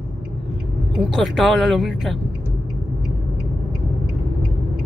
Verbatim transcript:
Un costado de la lomita.